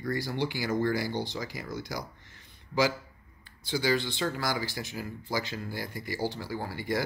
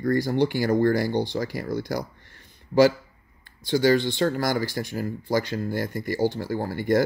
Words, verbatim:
degrees. I'm looking at a weird angle, so I can't really tell. But so there's a certain amount of extension and flexion that I think they ultimately want me to get.